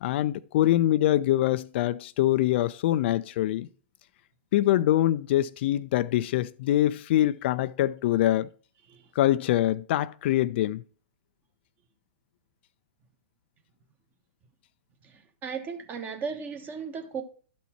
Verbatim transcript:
And Korean media give us that story uh, so naturally. People don't just eat the dishes, they feel connected to the culture that create them. I think another reason the